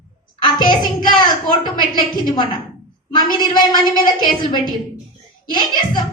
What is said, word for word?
ఆ కేసు ఇంకా కోర్టు మెట్లెక్కింది. మొన్న మా మీద ఇరవై మంది మీద కేసులు పెట్టింది. ఏం చేస్తాం?